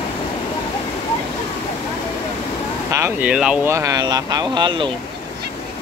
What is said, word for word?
Tháo vậy lâu quá ha là tháo hết luôn.